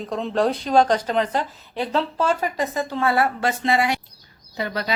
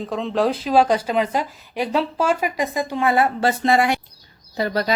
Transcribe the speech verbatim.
करून ब्लाऊज शिवा कस्टमरचा एकदम परफेक्ट असं तुम्हाला बसणार आहे। तर बघा